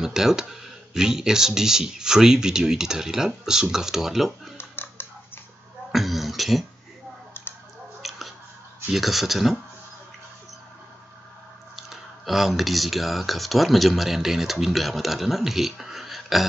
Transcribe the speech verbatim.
የምታዩት V S D C free video editor ይላል እሱን ከፍተዋለሁ ኦኬ የከፈተ ነው አው እንግዲህ እዚህ ጋር ከፍቷል መጀመሪያ እንደ አይነት ዊንዶው ያመጣልናል ይሄ